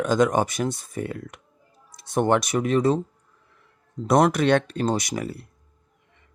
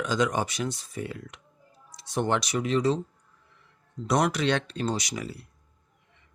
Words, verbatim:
other options failed. So what should you do? Don't react emotionally.